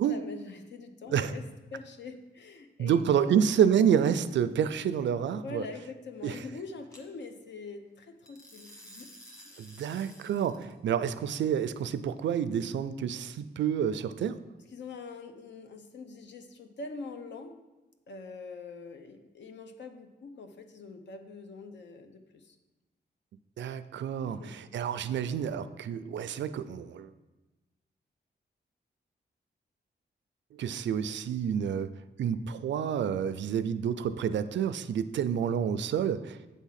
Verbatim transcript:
La Oui. majorité du temps, ils restent perchés et Donc pendant une semaine, ils restent perchés dans leur arbre? Voilà, exactement. Ils bougent un peu, mais c'est très tranquille. D'accord. Mais alors est-ce qu'on sait est-ce qu'on sait pourquoi ils descendent que si peu, heu, sur terre? Parce qu'ils ont un mmh, un système de digestion tellement lent, heu et et ils mangent pas beaucoup qu'en fait, ils en ont pas besoin de de plus. D'accord Mmh. et alors j'imagine alors que ouais, c'est vrai que bon, heu que c'est aussi une, heu, une proie, heu, vis-à-vis d'autres prédateurs s'il est tellement lent au sol.